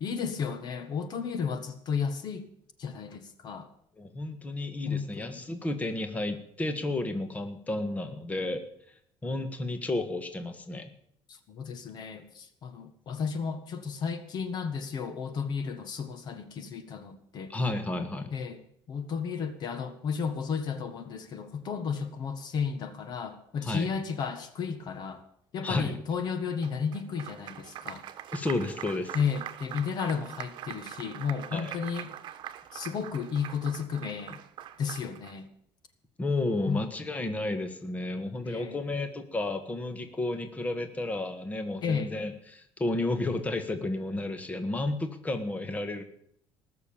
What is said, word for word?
いいですよね。オートミールはずっと安いじゃないですか。もう本当にいいですね。本当に。安く手に入って調理も簡単なので、本当に重宝してますね。そうですね。あの、私もちょっと最近なんですよ。オートミールの凄さに気づいたのって。はいはいはい。で、オートミールってあの、もちろんご存知だと思うんですけど、ほとんど食物繊維だから、はい。ジーアイ 値が低いから、やっぱりはい。糖尿病になりにくいじゃないですか。そうです、そうです。で、で、ミネラルも入ってるし、もう本当はい。にすごくいいことずくめですよね。もう間うん違いないですね。もう本当におえ米とか小麦粉に比べたらね、もうー、え全然糖尿病対策にもなるし、あの満腹感も得られる